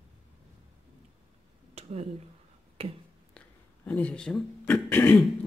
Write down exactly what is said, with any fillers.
Twelve okay. അതിനുശേഷം